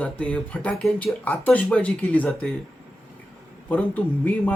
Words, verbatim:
जाते, फटाक्यांची आतषबाजी केली जाते, परंतु मी